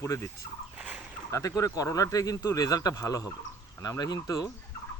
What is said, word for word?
করে দিচ্ছি, তাতে করে করোনাতে কিন্তু রেজাল্টটা ভালো হবে। মানে আমরা কিন্তু